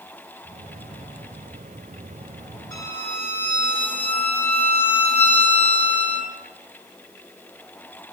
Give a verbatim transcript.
(no speech)